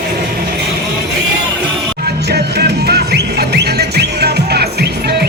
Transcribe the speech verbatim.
(no speech)